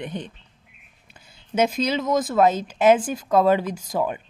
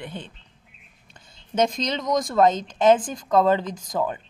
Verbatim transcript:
है। The field was white as if covered with salt.